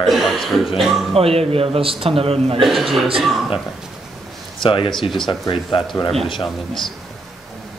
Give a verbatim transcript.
Firefox version? Oh yeah, we have a standalone like J S now. Okay. So I guess you just upgrade that to whatever yeah. the shell needs. Yeah.